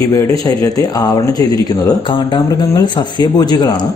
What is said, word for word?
ഇവയുടെ ശരീരത്തെ ആവരണം ചെയ്തിരിക്കുന്നത്. കാണ്ടാമൃഗങ്ങൾ സസ്യഭോജികളാണ്.